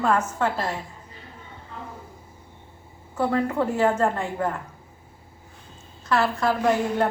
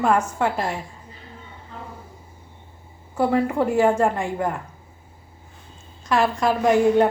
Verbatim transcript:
মাছ ফাটায় comment করিয়া জানাইবা খার খার বাইলা